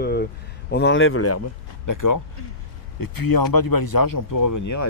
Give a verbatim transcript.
Euh, on enlève l'herbe, d'accord. Et puis en bas du balisage, on peut revenir.